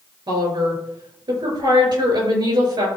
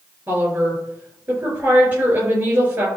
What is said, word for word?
Oliver, the proprietor of a needle factory